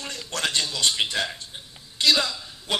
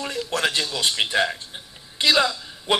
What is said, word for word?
wanajenga hospitali. Kila